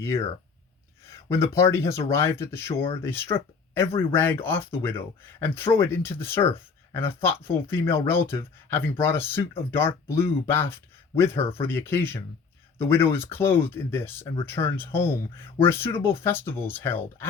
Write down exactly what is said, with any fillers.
year. When the party has arrived at the shore, they strip every rag off the widow and throw it into the surf, and a thoughtful female relative, having brought a suit of dark blue baft with her for the occasion, the widow is clothed in this and returns home, where a suitable festival is held,